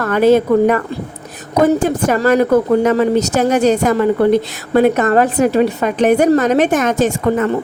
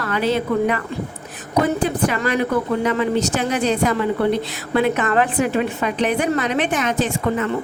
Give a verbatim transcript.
ఆడేయకుండా కొంచెం శ్రమ అనుకోకుండా మనం ఇష్టంగా చేసామనుకోండి, మనకు కావాల్సినటువంటి ఫర్టిలైజర్ మనమే తయారు చేసుకున్నాము.